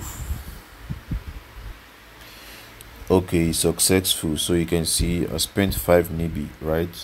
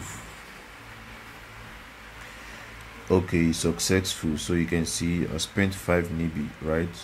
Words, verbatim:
Okay, successful. So you can see I spent five N I B I, right?